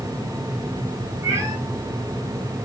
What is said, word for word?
(no speech)